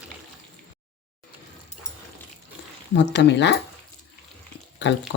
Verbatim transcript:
మొత్తం ఇలా కలుపుకో.